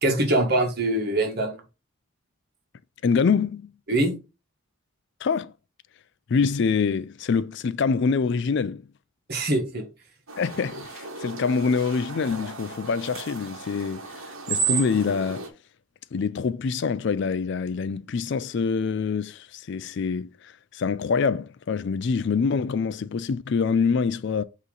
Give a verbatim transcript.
Qu'est-ce que tu en penses de Ngannou? Ngannou? Oui, Ah, lui, c'est c'est le, c'est le Camerounais originel. C'est le Camerounais originel, il faut, faut pas le chercher, lui. C'est, laisse tomber, il a, il est trop puissant, tu vois. Il a, il a, il a une puissance, euh, c'est, c'est, c'est incroyable. Tu vois, je me dis, je me demande comment c'est possible qu'un humain, il soit